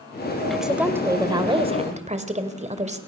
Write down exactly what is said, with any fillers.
Accidentally, the valet's hand pressed against the other's